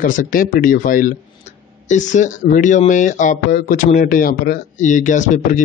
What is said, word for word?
कर सकते हैं पीडीएफ फाइल। इस वीडियो में आप कुछ मिनट यहाँ पर ये गैस पेपर की